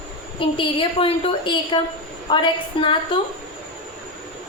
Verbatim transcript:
interior point हो ए का और एक्स ना तो